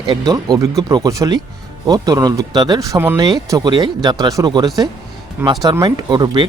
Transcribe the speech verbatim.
একদল অভিজ্ঞ প্রকৌশলী ও তরুণ উদ্যোক্তাদের সমন্বয়ে চকরিয়ায় যাত্রা শুরু করেছে মাস্টারমাইন্ড অটোব্রেক